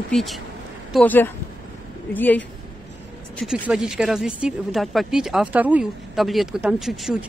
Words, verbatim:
Пить тоже ей чуть-чуть с водичкой развести, дать попить, а вторую таблетку там чуть-чуть